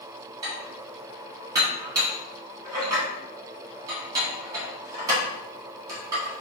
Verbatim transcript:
(no speech)